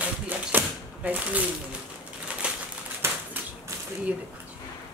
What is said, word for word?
बहुत ही अच्छी बेहतरीन है। तो ये देखो